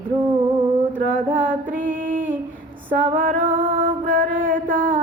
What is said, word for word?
ध्रुत्रधात्री सवरोग्ररेता